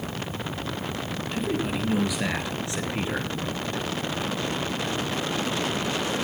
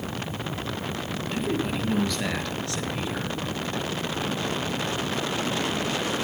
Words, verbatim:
"Everybody knows that," said Peter.